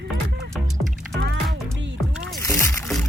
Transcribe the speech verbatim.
อ้าวดีด้วย